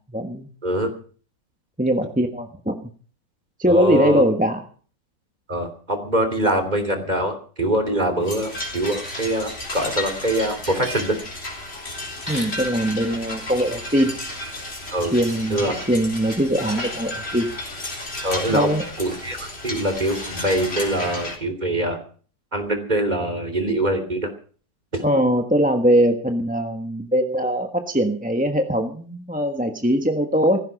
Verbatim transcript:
Vâng. Ừ. Thế nhưng mà khi nó chưa có gì thay đổi ờ, cả. ờ, ông ờ, đi làm về ngành nào á? Kiểu ờ, đi làm ở kiểu ờ, cái ờ, gọi sao là cái ờ, profession đấy. Ừ, tôi làm bên ờ, công nghệ thông tin, Ừ, chuyên tức là chuyên mấy cái dự án về công nghệ thông tin. ờ, tức là ông Nó cụ thể ví dụ là kiểu về đây là kiểu về ờ, an ninh đây là dữ liệu hay là kiểu đó. ờ, tôi làm về phần ờ, bên ờ, phát triển cái hệ thống ờ, giải trí trên ô tô ấy.